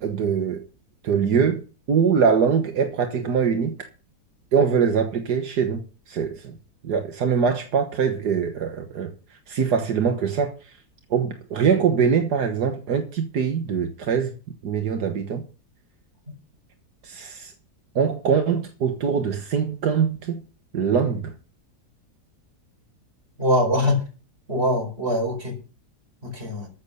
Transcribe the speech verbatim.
de, de lieux où la langue est pratiquement unique et on veut les appliquer chez nous. C'est, c'est, ça ne marche pas très, euh, euh, si facilement que ça. Au, rien qu'au Bénin, par exemple, un petit pays de treize millions d'habitants, on compte autour de cinquante langues. Waouh, waouh, waouh, ouais, ok. Ok, ouais.